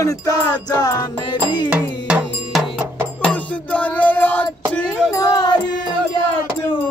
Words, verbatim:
ताजा मेरी उस दर अच्छी नारी